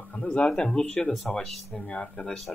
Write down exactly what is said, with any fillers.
Zaten Rusya da savaş istemiyor arkadaşlar.